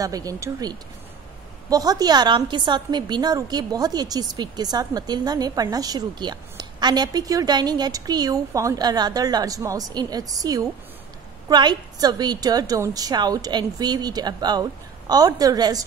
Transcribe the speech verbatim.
begin to read. बहुत ही आराम के साथ में बिना रुके बहुत ही अच्छी स्पीड के साथ मतिल्डा ने पढ़ना शुरू किया. An epicure dining at Crewe found a rather large mouse in its stew. Cried the waiter, "Don't shout and wave it about, or the rest